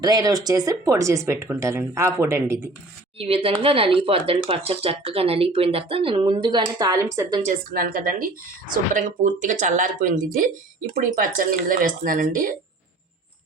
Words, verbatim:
Dry roast చేసి పొడి చేసి పెట్టుకుంటానండి. ఆ పొడి అండి ఇది. ఈ విధంగా నలిగిపోద్దండి. పచ్చడి చక్కగా నలిగిపోయిన తర్వాత నేను ముందుగానే తాలింపు సిద్ధం చేసుకున్నాను కదండి, శుభ్రంగా పూర్తిగా చల్లారిపోయింది ఇది. ఇప్పుడు ఈ పచ్చడిని ఇందులో వేస్తున్నానండి.